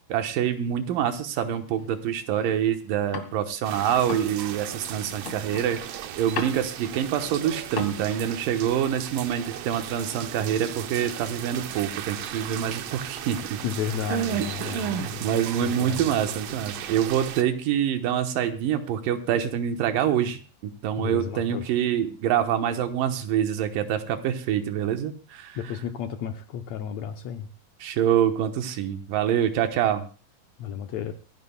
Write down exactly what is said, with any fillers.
Eu achei muito massa saber um pouco da tua história aí, da profissional e essas transições de carreira. Eu brinco assim que quem passou dos trinta ainda não chegou nesse momento de ter uma transição de carreira é porque está vivendo pouco, tem que viver mais um pouquinho. Verdade. Mas muito, muito massa, muito massa. Eu vou ter que dar uma saidinha porque o teste eu tenho que entregar hoje. Então eu Beleza, tenho Matheus. que gravar mais algumas vezes aqui até ficar perfeito, beleza? Depois me conta como é que ficou, cara. Um abraço aí. Show, conto sim. Valeu, tchau, tchau. Valeu, Matheus.